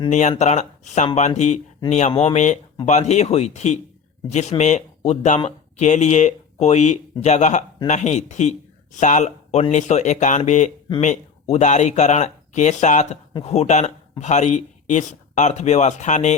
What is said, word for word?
नियंत्रण संबंधी नियमों में बंधी हुई थी, जिसमें उद्यम के लिए कोई जगह नहीं थी। साल उन्नीस सौ इक्यानवे में उदारीकरण के साथ घुटन भरी इस अर्थव्यवस्था ने